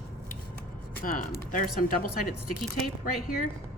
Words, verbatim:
Um, there's some double-sided sticky tape right here.